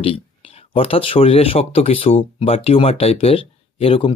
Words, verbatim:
অর্থাৎ শরীরে শক্ত কিছু বা টিউমার টাইপের এরকম